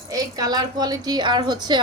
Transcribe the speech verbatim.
এই colour quality আর হচ্ছে